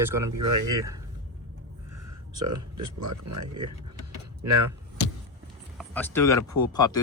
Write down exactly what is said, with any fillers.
It's gonna be right here. So just block them right here. Now I still gotta pull pop this